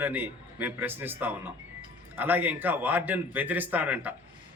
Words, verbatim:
అని మేము ప్రశ్నిస్తూ ఉన్నాం. అలాగే ఇంకా వార్డెన్ బెదిరిస్తాడంట.